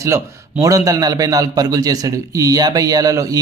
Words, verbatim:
లో మూడు వందల నలభై నాలుగు పరుగులు చేశాడు. ఈ యాభై ఏళ్లలో ఈ